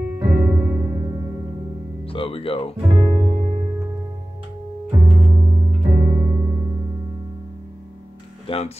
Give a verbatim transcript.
So we go. Down